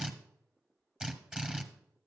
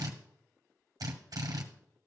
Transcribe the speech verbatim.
(no speech)